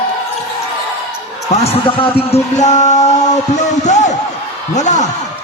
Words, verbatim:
Pass to the cutting Dumlao. Floater. Wala.